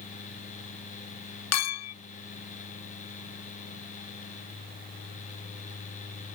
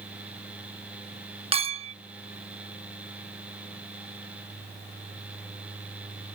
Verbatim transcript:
(no speech)